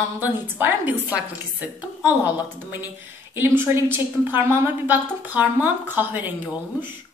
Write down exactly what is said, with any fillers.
andan itibaren bir ıslaklık hissettim. Allah Allah dedim, hani elimi şöyle bir çektim, parmağıma bir baktım, parmağım kahverengi olmuş.